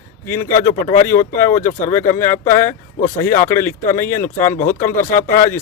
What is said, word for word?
कि इनका जो पटवारी होता है वो जब सर्वे करने आता है वो सही आंकड़े लिखता नहीं है, नुकसान बहुत कम दर्शाता है।